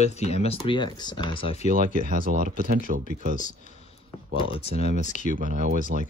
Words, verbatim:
with the M S three X, as I feel like it has a lot of potential because, well, it's an M S Cube and I always like